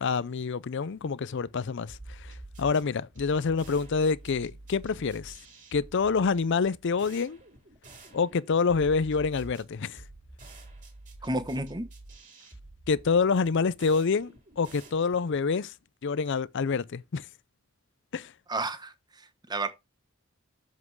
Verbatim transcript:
a mi opinión, como que sobrepasa más. Ahora mira, yo te voy a hacer una pregunta de que, ¿qué prefieres? ¿Que todos los animales te odien o que todos los bebés lloren al verte? ¿Cómo, cómo, cómo? ¿Que todos los animales te odien o que todos los bebés lloren al, al verte? Ah, la verdad.